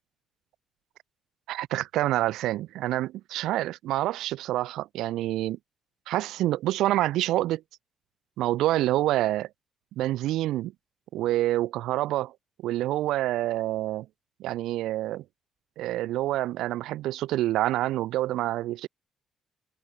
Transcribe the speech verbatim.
هتختها من على لساني. انا مش عارف، ما اعرفش بصراحه يعني. حاسس ان، بص، هو انا ما عنديش عقده موضوع اللي هو بنزين و- وكهرباء، واللي هو يعني آه، اللي هو انا بحب صوت العنعن والجو ده ما